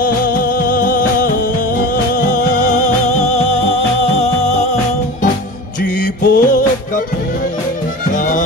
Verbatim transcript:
De boca a boca.